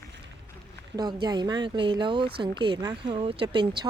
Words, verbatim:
ดอกใหญ่มากเลยแล้วสังเกตว่าเขาจะเป็นช่อ